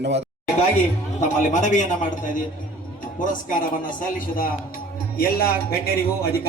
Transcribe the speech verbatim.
ಧನ್ಯವಾದಕ್ಕಾಗಿ ತಮ್ಮಲ್ಲಿ ಮನವಿಯನ್ನ ಮಾಡ್ತಾ ಇದ್ದೀನಿ. ಪುರಸ್ಕಾರವನ್ನ ಸಲ್ಲಿಸಿದ ಎಲ್ಲ ಗಣ್ಯರಿಗೂ ಅಧಿಕಾರಿ